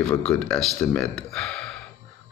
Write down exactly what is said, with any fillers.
give a good estimate